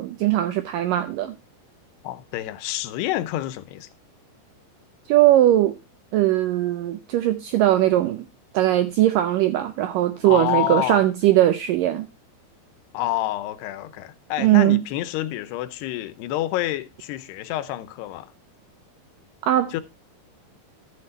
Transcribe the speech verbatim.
经常是排满的。哦，等一下，实验课是什么意思？就呃，就是去到那种大概机房里吧，然后做那个哦上机的实验。哦，OK OK，哎，那你嗯平时比如说去，你都会去学校上课吗？啊，就